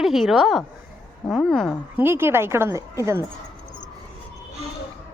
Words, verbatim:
hero ఇంక ఇక్కడ ఇక్కడ ఉంది ఇది ఉంది